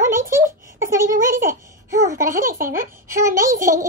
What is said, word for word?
Oh, nineteen? That's not even a word, is it? Oh, I've got a headache saying that. How amazing